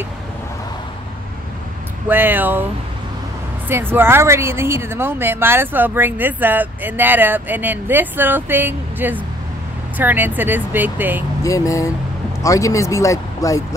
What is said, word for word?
Well, since we're already in the heat of the moment, might as well bring this up and that up, and then this little thing just turn into this big thing. Yeah, man. Arguments be like like